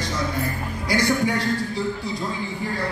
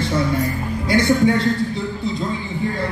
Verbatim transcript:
And it's a pleasure to, to join you here.